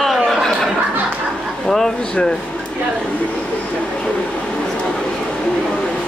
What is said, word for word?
Dobrze.